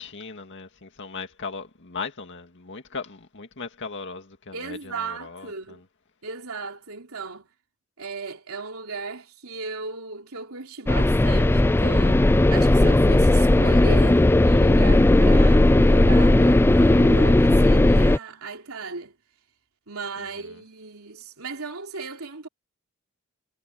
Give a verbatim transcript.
China, né? Assim, são mais calor... mais não, né? Muito, ca- muito mais calorosos do que a média na Europa. Exato, exato. Então, é, é um lugar que eu, que eu curti bastante. Então, acho que se eu fosse escolher um lugar pra, pra morar na Europa, seria a Itália. Uhum. Mas, mas eu não sei, eu tenho um